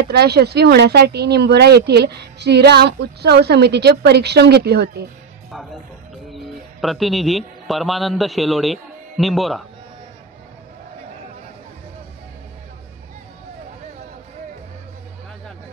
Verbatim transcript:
यात्रा यशस्वी होण्यासाठी निंबोरा येथील श्रीराम उत्सव समितीचे परिश्रम घेतले होते। प्रतिनिधी परमानंद शेलोडे, निंबोरा।